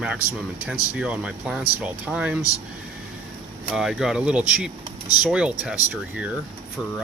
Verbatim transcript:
maximum intensity on my plants at all times. Uh, I got a little cheap soil tester here for